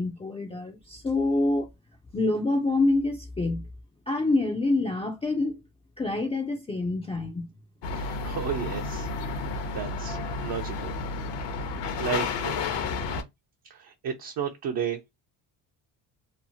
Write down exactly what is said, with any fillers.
colder. So, global warming is fake. I nearly laughed and cried at the same time. Oh, yes, that's logical. Like, it snowed today,